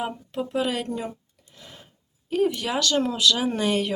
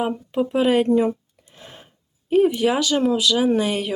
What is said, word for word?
попередньо і в'яжемо вже нею.